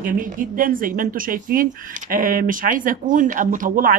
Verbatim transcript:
جميل جدا زي ما انتم شايفين. آه مش عايزه اكون مطوله